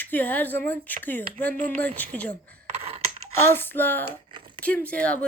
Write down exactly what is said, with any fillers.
çıkıyor. Her zaman çıkıyor. Ben de ondan çıkacağım. Asla kimseye abone